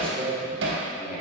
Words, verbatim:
Yep. Yeah.